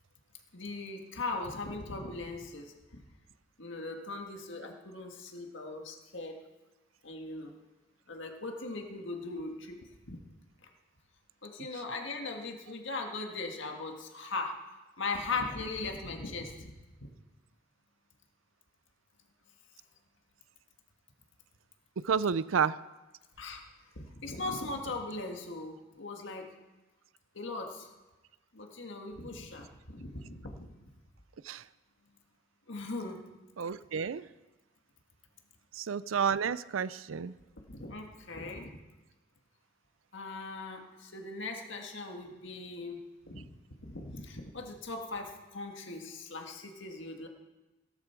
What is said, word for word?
The car was having turbulences. You know, they turned this way. I couldn't sleep. I was scared. And, you know, I was like, what thing make me go do road trip? But, you know, at the end of it, we just got there, sha, but ha, my heart nearly left my chest. Because of the car. It's not small turbulence, so it was like a lot. But, you know, we pushed her. Okay. So to our next question. Okay. Uh, so the next question would be, what's the top five countries slash cities you'd like?